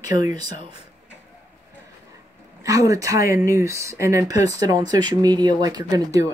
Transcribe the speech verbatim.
kill yourself. How to tie a noose and then post it on social media like you're gonna do it.